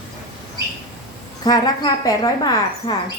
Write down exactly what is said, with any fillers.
ค่ะราคาแปดร้อยบาทค่ะ